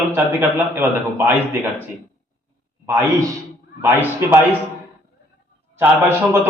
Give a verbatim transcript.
চার দিয়ে কাটলাম। এবার দেখো বাইশ দিয়ে কাটছি, বাইশ, বাইশকে বাইশ, চার বাইশ সংখ্যা